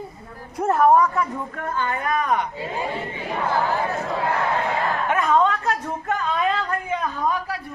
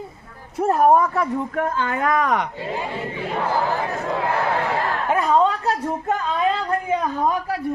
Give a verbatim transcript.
फिर हवा का झोंका आया, अरे हवा का झोंका आया भैया, हवा का